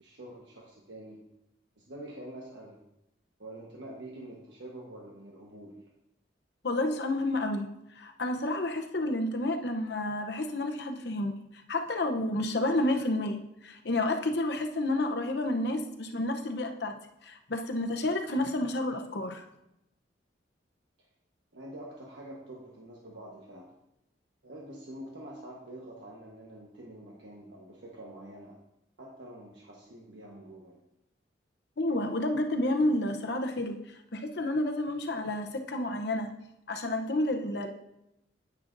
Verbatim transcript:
الشغل لشخص تاني، بس ده بيخليني أسأل، هو الانتماء بيجي من التشابه ولا من القبول؟ والله ده سؤال مهم قوي. انا صراحه بحس بالانتماء لما بحس ان انا في حد فاهمني حتى لو مش شبهنا مية في المية. يعني اوقات كتير بحس ان انا قريبه من ناس مش من نفس البيئه بتاعتي، بس بنتشارك في نفس المشاعر والافكار. يعني دي أكتر حاجة بتربط الناس ببعض فعلا. آه، بس المجتمع ساعات بيضغط علينا إننا ننتمي لمكان أو لفكرة معينة، حتى لو مش حاسين بيها من جوه. ايوه، وده بجد بيعمل صراع داخلي. بحس ان انا لازم امشي على سكه معينه عشان انتمي